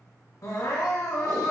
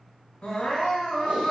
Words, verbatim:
(no speech)